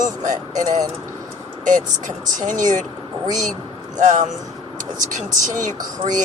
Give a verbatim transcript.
movement, and then it's continued re um, it's continued creating